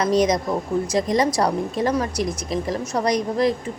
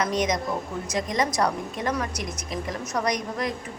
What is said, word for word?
আমি দেখো কুলচা খেলাম, চাউমিন খেলাম আর চিলি চিকেন খেলাম, সবাই এইভাবে একটু